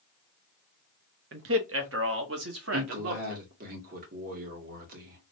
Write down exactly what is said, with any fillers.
And Pitt, after all, was his friend and looked it. Glad banquet warrior worthy.